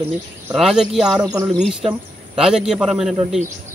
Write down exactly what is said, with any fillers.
రాజకీయ ఆరోపణలు మీ ఇష్టం, రాజకీయపరమైనటువంటి